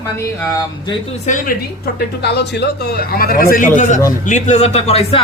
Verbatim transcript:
মানে যেহেতু সেলিব্রিটি ঠোঁটটা একটু কালো ছিল তো আমাদের কাছে লিপ লেজারটা করাইছে।